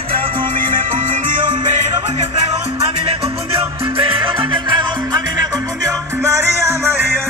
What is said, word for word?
trago a mí me confundió, pero porque trago a mí me confundió, pero porque trago a mí me confundió. María, María.